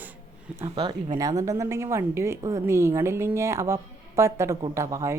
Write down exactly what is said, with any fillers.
അപ്പോൾ ഇവനാണെന്നുണ്ടെന്നുണ്ടെങ്കിൽ വണ്ടി നീങ്ങണില്ലെങ്കിൽ അവ അപ്പം എത്തടക്കൂട്ടാ.